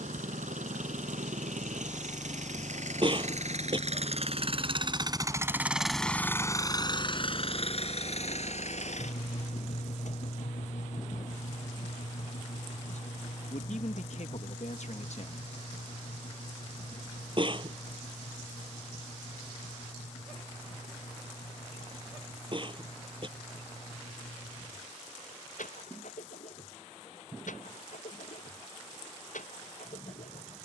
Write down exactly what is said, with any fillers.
Would even be capable of answering its end.